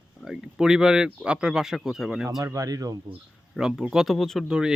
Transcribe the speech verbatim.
পরিবারের আপনার বাসা কোথায়? মানে আমার বাড়ি রংপুর। রংপুর। কত বছর ধরে